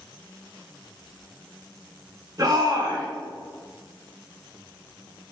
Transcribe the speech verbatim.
Die!